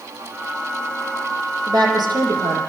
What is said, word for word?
The bag was turned upon.